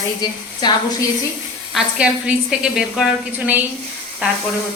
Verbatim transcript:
এই যে চা বসিয়েছি, আজকে আর ফ্রিজ থেকে বের করার কিছু নেই। তারপরে